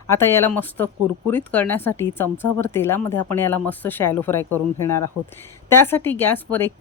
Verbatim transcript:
आता याला मस्त कुरकुरीत करण्यासाठी चमचाभर तेलामध्ये आपण याला मस्त शॅलो फ्राय करून घेणार आहोत। त्यासाठी गॅसवर एक